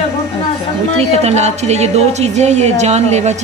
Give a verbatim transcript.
अच्छा, इतनी खतरनाक चीज़ है ये, दो चीज़ें ये जानलेवा